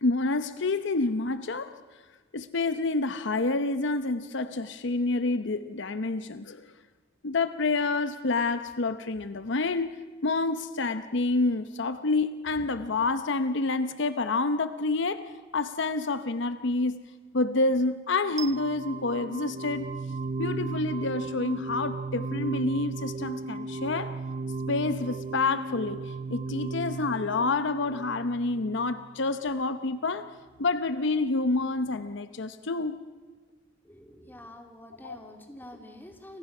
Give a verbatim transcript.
Monasteries in Himachal, especially in the higher regions, in such a scenery di- dimensions. The prayers, flags fluttering in the wind, monks chanting softly, and the vast empty landscape around the create a sense of inner peace. Buddhism and Hinduism coexisted beautifully there, showing how different belief systems can share space respectfully. It teaches a lot about harmony, not just about people, but between humans and natures too. Yeah, what I also love is how